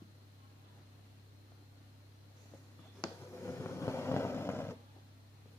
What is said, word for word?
(no speech)